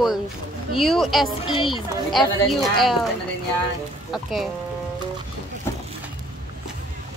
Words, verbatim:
U S E F U L. Okay.